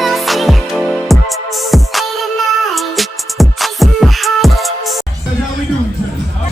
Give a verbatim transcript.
(no speech)